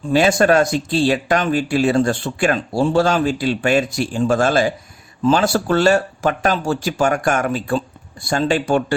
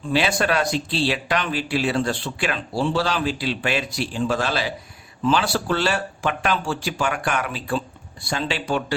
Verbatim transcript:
மேசராசிக்கு எட்டாம் வீட்டில் இருந்த சுக்கிரன் ஒன்பதாம் வீட்டில் பெயர்ச்சி என்பதால் மனசுக்குள்ளே பட்டாம்பூச்சி பறக்க ஆரம்பிக்கும். சண்டை போட்டு